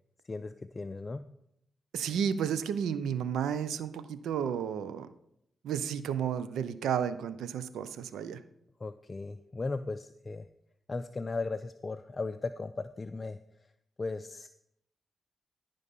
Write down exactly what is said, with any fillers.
sientes que tienes, ¿no? Sí, pues es que mi mi mamá es un poquito, pues sí, como delicada en cuanto a esas cosas, vaya. Okey. Bueno, pues, eh, antes que nada, gracias por abrirte a compartirme, pues